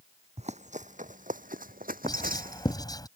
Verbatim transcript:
(no speech)